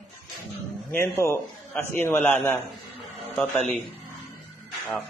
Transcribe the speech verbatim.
Ngayon po, as in wala na. Totally. Okay.